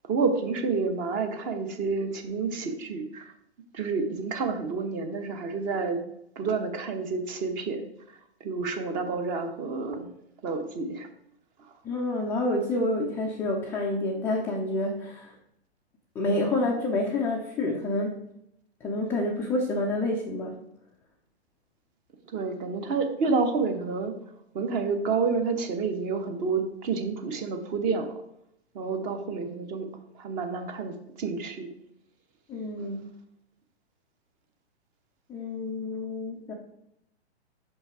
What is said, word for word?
不过我平时也蛮爱看一些情景喜剧，就是已经看了很多年，但是还是在不断的看一些切片，比如《生活大爆炸》和《老友记》。嗯，《老友记》我有一开始有看一点，但感觉没后来就没看下去，可能可能感觉不是我喜欢的类型吧。对，感觉它越到后面可能门槛越高，因为它前面已经有很多剧情主线的铺垫了，然后到后面可能就还蛮难看进去。嗯。嗯。